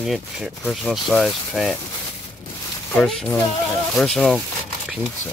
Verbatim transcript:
Get your personal size pant. Personal, personal pizza.